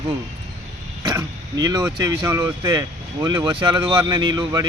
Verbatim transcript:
నీళ్ళు వచ్చే విషయంలో వస్తే ఓన్లీ వర్షాల ద్వారానే నీళ్లు పడి